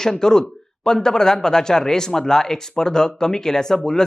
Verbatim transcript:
करून पंतप्रधान पदाच्या रेसमधला एक स्पर्धक कमी केल्याचं बोललं